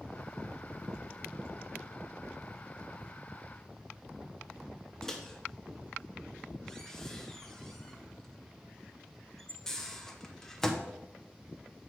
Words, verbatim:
(no speech)